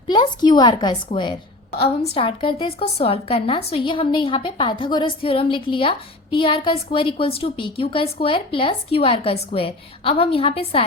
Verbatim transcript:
Plus Q R का square. अब हम स्टार्ट करते हैं इसको सॉल्व करना। सो so, ये हमने यहाँ पे पाइथागोरस थ्योरम लिख लिया, पी आर का square equals to P Q का स्क्वायर प्लस क्यू आर का स्क्वायर। अब हम यहाँ पे